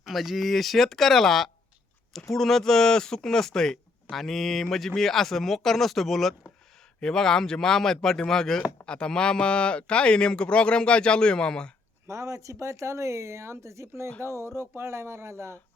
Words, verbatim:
म्हणजे शेतकऱ्याला पुढूनच सुख नसतंय. आणि म्हणजे मी असं मोकार नसतोय बोलत. हे बघा आमचे मामा आहेत पाठीमागं. आता मामा काय आहे नेमकं प्रोग्राम काय चालू आहे मामा? मामा चिपाय चालू आहे आमचं. चिप नाही गाव रोग पडलाय मारण्याला.